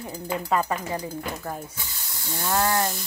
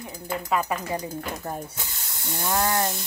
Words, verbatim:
And then tatanggalin ko, guys. Yan.